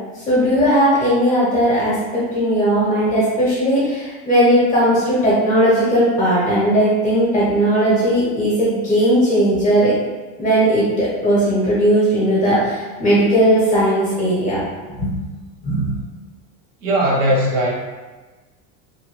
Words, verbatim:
So, do you have any other aspect in your mind, especially when it comes to technological part? And I think technology is a game changer when it was introduced into the medical science area. Yeah, that's right.